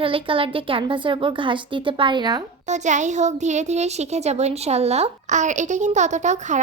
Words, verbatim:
Acrylic colour দিয়ে ক্যানভাসের উপর ঘাস দিতে পারি না। তো যাই হোক, ধীরে ধীরে শিখে যাবো ইনশাল্লাহ। আর এটা কিন্তু অতটাও খারাপ